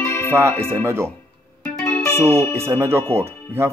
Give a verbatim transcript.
Fa is a major. So it's a major chord. We have